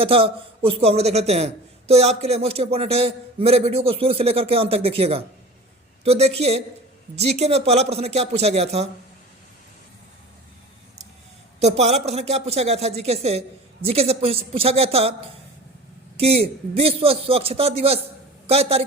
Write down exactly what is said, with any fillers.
था उसको हम लोग देख लेते हैं। तो ये आपके लिए मोस्ट इंपॉर्टेंट है, मेरे वीडियो को शुरू से लेकर के अंत तक देखिएगा। तो देखिए जीके में पहला प्रश्न क्या पूछा गया था। तो पहला प्रश्न क्या पूछा गया था जीके से जीके से पूछा गया था कि विश्व स्वच्छता दिवस कै तारीख